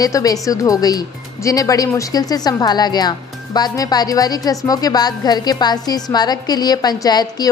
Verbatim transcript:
ये तो बेसुध हो गई, जिन्हें बड़ी मुश्किल से संभाला गया। बाद में पारिवारिक रस्मों के बाद घर के पास ही स्मारक के लिए पंचायत की